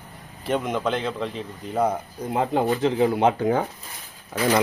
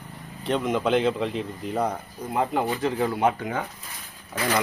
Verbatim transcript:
Cable இந்த பழைய cable கழட்டி எடுத்து பார்த்தீங்களா, இது மாட்டினா ஒரிஜினல் கேபிள் மாட்டுங்க. அதே நல்லா